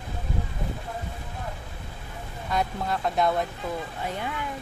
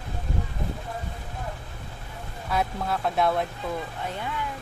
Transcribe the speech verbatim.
At mga kagawad po, ayan.